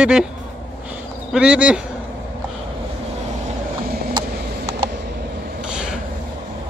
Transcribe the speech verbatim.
Berdiri. Berdiri.